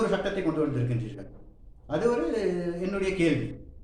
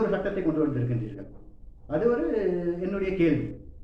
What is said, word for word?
ஒரு சட்டத்தை கொண்டு வந்திருக்கின்றீர்கள். அது ஒரு என்னுடைய கேள்வி.